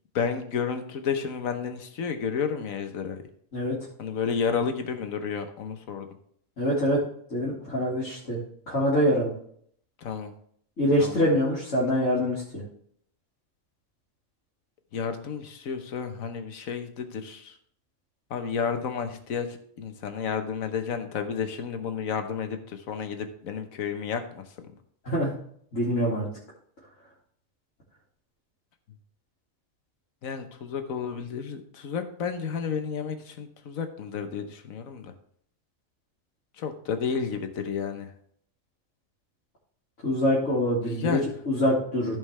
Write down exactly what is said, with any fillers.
Ben görüntüde şimdi benden istiyor ya, görüyorum ya Ejderha'yı. Evet. Hani böyle yaralı gibi mi duruyor, onu sordum. Evet evet dedim. Kanada işte. Kanada yaralı. Tamam. Tamam. İyileştiremiyormuş. Senden yardım istiyor. Yardım istiyorsa hani bir şeydedir. Abi yardıma ihtiyaç, insana yardım edeceksin tabii de, şimdi bunu yardım edip de sonra gidip benim köyümü yakmasın. Bilmiyorum artık. Yani tuzak olabilir. Tuzak bence, hani beni yemek için tuzak mıdır diye düşünüyorum da. Çok da değil gibidir yani. Tuzak Yani olabilir. Uzak durur.